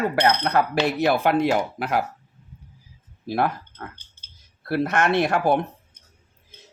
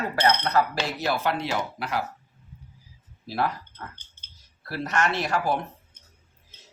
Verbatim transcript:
รูปแบบนะครับเบรกเอี่ยวฟันเอี่ยวนะครับนี่เนาะขึ้นท่านี่ครับผม